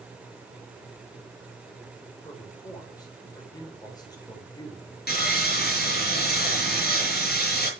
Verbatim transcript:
Perfect forms, but impulses go through them.